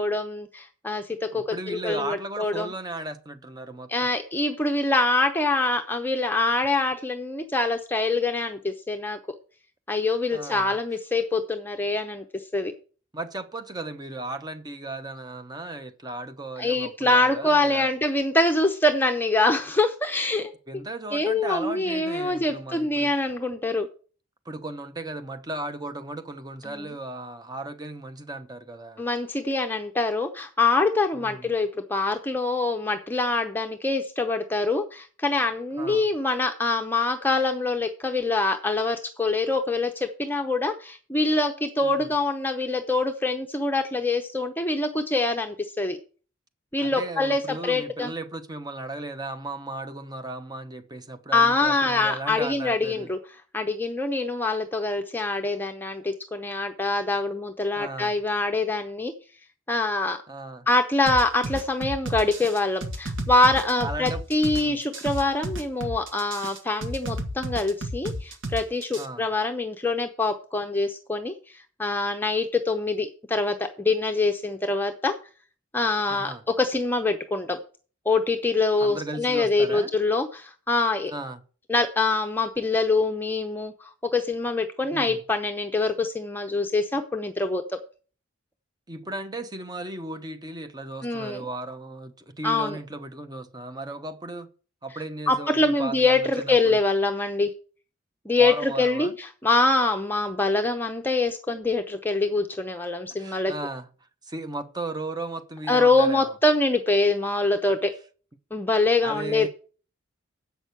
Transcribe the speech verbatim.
పోవడం ఆహ్, ఇప్పుడు వీళ్ళు సీతకోకచిలుకలు ఆటలు గూడా పట్టుకోవడం. ఫోనులోనే ఆడేస్తున్నట్టున్నారు మొత్తం. ఆహ్, ఇప్పుడు వీళ్ళు ఆటే ఆహ్, వీళ్ళు ఆడే ఆటలన్నీ చాలా స్టైల్‌గానే అనిపిస్తాయి నాకు. అయ్యో! వీళ్ళు ఆ! చాలా మిస్ అయిపోతున్నారే అని అనిపిస్తది. మరి చెప్పొచ్చు గదా! మీరు ఆటలంటియి గాదా నాన్న ఇట్లా ఆడుకోవాలి ఇట్లా ఒకప్పుడులాగా ఆడుకోవాలి ఇలా అంటే వింతగా జూస్తారు నన్నిగ. వింతగా చూడటం ఏంది అంటే అలవాటు మమ్మీ చేయటం ఏమేమో ఇప్పుడు మ చెప్తుంది ఇప్పుడు అని అనుకుంటారు. ఇప్పుడు కొన్నుంటాయి గదా! మట్టిలో ఆడుకోవడం గూడా కొన్ని కొన్ని సార్లు హ్మ్. ఆహ్, ఆరోగ్యానికి మంచిదంటారు కదా! మంచిది అనంటారు. ఆడతారు హ్మ్. మట్టిలో. ఇప్పుడు పార్క్‌లో మట్టిలో ఆడడానికే ఇష్టపడతారు. కానీ అన్నీ ఆ! మన ఆహ్, మా కాలంలో లెక్క వీళ్ళు అ అలవరుచుకోలేరు. ఒకవేళ చెప్పినా గూడా వీళ్ళకి హ్మ్. తోడుగా ఉన్న వీళ్ళ తోడు ఫ్రెండ్స్ గూడా అట్లా జేస్తూ ఉంటే వీళ్ళకు చేయాలనిపిస్తది. అంటే వీళ్ళొక్కళ్ళే ఇప్పుడు మీ సెపరేట్‌గా పిల్లలు ఎప్పుడొచ్చి మిమ్మల్ని అడగలేదా? అమ్మ, అమ్మ ఆడుకుందాం రా అమ్మ అని జెప్పేసి అప్పుడు ఆ! అడిగితే అప్పుడు మీరు ఎలాంటి ఆట అడిగిండ్రు. ఆడతారు? అడిగిండ్రు. అడిగిండ్రు. నేను వాళ్ళతో కలిసి ఆడేదాన్ని. అంటించుకునే ఆట, దాగుడుమూతలాట ఆ! ఇవి ఆడేదాన్ని. ఆహ్, ఆ! అట్లా అట్లా సమయం గడిపేవాళ్ళం. వార ఆహ్, అలాంటప్ ప్రతి హ్మ్. శుక్రవారం మేము ఆహ్, ఫ్యామిలీ మొత్తం కలిసి ప్రతి ఆ! శుక్రవారం ఇంట్లోనే పాప్‌కార్న్ జేసుకొని ఆహ్, నైట్ తొమ్మిది తర్వాత డిన్నర్ జేసిన తర్వాత ఆహ్, ఆహా! ఒక సినిమా బెట్టుకుంటాం. ఓటీటీలో అందరూ కలిసి వస్తున్నాయి గదా! ఈ జూస్తారా? రోజుల్లో. ఆ! ఎ ఆ! న ఆహ్, మా పిల్లలు, మేము ఒక సినిమా బెట్టుకొని హ్మ్. నైట్ పన్నెండు వరకు సినిమా జూసేసి అప్పుడు నిద్రబోతాం. ఇప్పుడంటే సినిమాలు, ఈ ఓటీటీలు ఇట్లా జూస్తున్నారు. హ్మ్. వారం చ్ టీవీలోనే అవును. ఇంట్లో పెట్టుకొని జూస్తున్నారు. మరి ఒకప్పుడు అప్పుడేం జేసేవాళ్ళు అప్పట్లో మీ మేము పాతకాలంలో చిన్నప్పుడు? థియేటర్‌కెళ్ళేవాళ్ళమండి. వారం థియేటర్‌కెళ్ళి వారమా? మా మా బలగమంతా యేసుకొని థియేటర్‌కెళ్ళి కూర్చునేవాళ్ళం ఆ! సినిమాలకి. సి మొత్తం రో రో మొత్తం మీరే ఆ రో ఉంటారేమో. మొత్తం నిండిపోయేది మా వోళ్ళతోటే. భలేగా అదే ఉండేది.